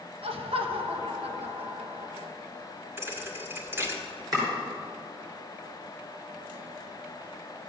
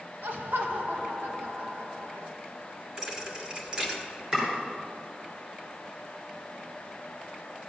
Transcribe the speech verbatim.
(no speech)